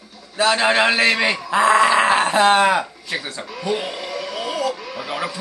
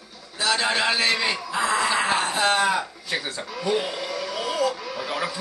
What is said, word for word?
No, no, don't leave me. Ah! Check this out. Oh, I got a